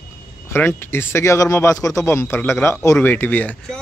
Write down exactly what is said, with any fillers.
Front हिस्से की अगर मैं बात करता हूँ बम्पर लग रहा और वेट भी है।